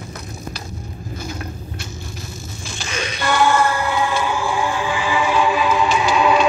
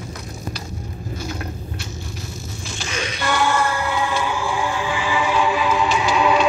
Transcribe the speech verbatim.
(no speech)